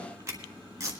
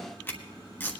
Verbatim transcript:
(no speech)